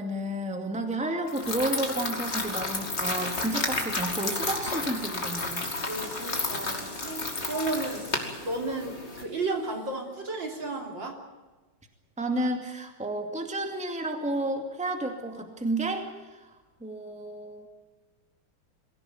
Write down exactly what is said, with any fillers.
워낙에 하려고 들어오려고 하는 사람들이 많으니까 진짜 빡세잖아. 거의 수강 신청식이던데. 그러면은 너는 그 일 년 반 동안 꾸준히 수영한 거야? 나는 어, 꾸준히라고 해야 될 것 같은 게 어,